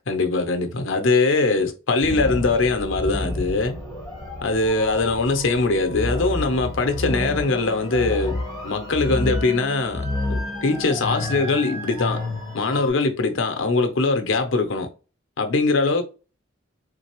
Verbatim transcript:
கண்டிப்பா, கண்டிப்பாங்க. அது பள்ளியில இருந்த வரையும் அந்த மாரி தான் அது. அது அத நான் ஒண்ணும் செய்ய முடியாது. அதுவும் நம்ம படிச்ச நேரங்கள்ல வந்து மக்களுக்கு வந்து எப்படின்னா, டீச்சர்ஸ் ஆசிரியர்கள் இப்படித்தான், மாணவர்கள் இப்படித்தான். அவங்களுக்குள்ள ஒரு கேப் இருக்கணும். அப்படிங்கிற அளவு